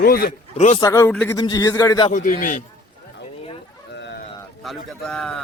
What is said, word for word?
रोज रोज सकाळी उठले की तुमची हीच गाडी दाखवतोय मी तालुक्याचा